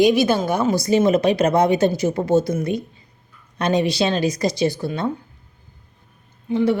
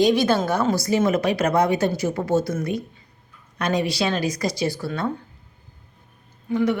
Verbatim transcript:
ఏ విధంగా ముస్లింలపై ప్రభావితం చూపబోతుంది అనే విషయాన్ని డిస్కస్ చేసుకుందాం. ముందుగా